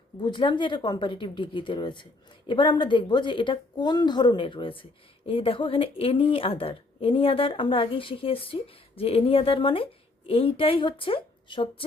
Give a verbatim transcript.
বুঝলাম যে এটা কম্পারেটিভ ডিগ্রিতে রয়েছে। এবার আমরা দেখব যে এটা কোন ধরনের রয়েছে। এই দেখো এখানে এনি আদার, এনি আদার আমরা আগেই শিখে এসেছি যে এনি আদার মানে এইটাই হচ্ছে সবচেয়ে